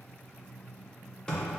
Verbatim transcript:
(no speech)